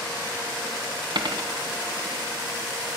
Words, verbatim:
(no speech)